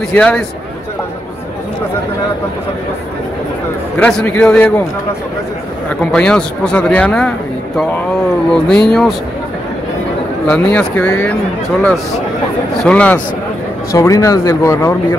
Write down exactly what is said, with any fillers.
Felicidades. Muchas gracias, pues, es un placer tener a tantos amigos como ustedes. Gracias, mi querido Diego. Un abrazo, gracias. Acompañado de su esposa Adriana y todos los niños, las niñas que ven son las, son las sobrinas del gobernador Miguel.